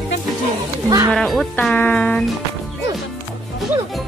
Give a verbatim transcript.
Orang utan.